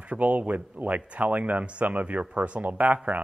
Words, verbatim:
comfortable with like telling them some of your personal background.